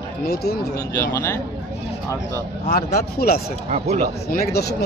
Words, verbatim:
নতুন মানে আট দাঁত আট দাঁত ফুল আছে। হ্যাঁ ফুল আছে। অনেক দর্শক